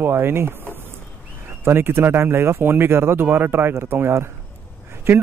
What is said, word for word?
वो आए नहीं, पता नहीं कितना टाइम लगेगा। फ़ोन भी कर रहा था, दोबारा ट्राई करता हूँ यार।